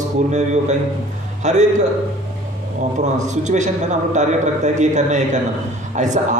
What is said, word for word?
school में भी हो कहीं, हर एक सिचुएशन में ना हम लोग टारगेट रखता है कि ये करना है ये करना, ऐसा